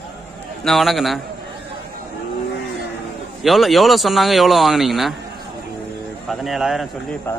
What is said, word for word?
அண்ணா வணக்கண்ணா. எவ்வளோ எவ்வளோ சொன்னாங்க, எவ்வளோ வாங்கினீங்கண்ணா? பதினேழாயிரம் சொல்லி